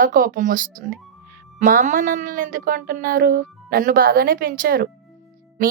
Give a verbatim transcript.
కోపం వస్తుంది. మా అమ్మ నాన్నలు ఎందుకు అంటున్నారు? నన్ను బాగానే పెంచారు.